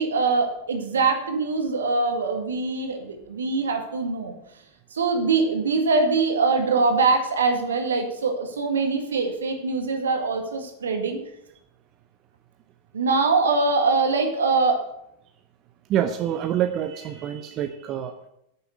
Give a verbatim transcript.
uh, exact news uh, we we have to know. So the these are the uh, drawbacks as well. Like so so many fake fake newses are also spreading now. Uh, uh, like uh, Yeah, so I would like to add some points like uh,